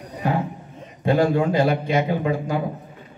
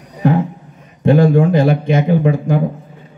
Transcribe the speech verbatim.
పిల్లలు చూడండి ఎలా కేకలు పెడుతున్నారు.